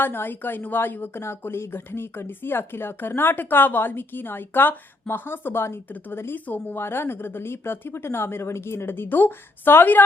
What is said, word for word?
ನಾಯಕ ಎನ್ನುವ ಯುವಕನ ಕೊಲೆ ಘಟನೆ ಖಂಡಿಸಿ ಅಖಿಲ ಕರ್ನಾಟಕ ವಾಲ್ಮೀಕಿ ನಾಯಕ ಮಹಾಸಭಾ ನೇತೃತ್ವದಲ್ಲಿ ಸೋಮವಾರ ನಗರದಲ್ಲಿ ಪ್ರತಿಭಟನಾ ಮೆರವಣಿಗೆ ನಡೆದಿದ್ದು ಸಾವಿರಾರು